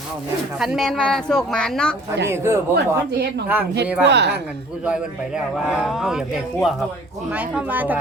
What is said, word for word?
คันแม่นว่าโชคหมานเนาะอันนี้คือผมบอกทางพยาบาลทางกันผู้ซอยเพิ่นไปแล้วว่าเฮาอยากได้ครัวครับหมายความว่า